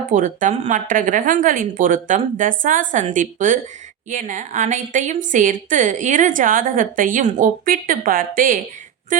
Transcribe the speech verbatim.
பொருத்தம், மற்ற கிரகங்களின் பொருத்தம், தசா சந்திப்பு என அனைத்தையும் சேர்த்து இரு ஜாதகத்தையும் ஒப்பிட்டு பார்த்தே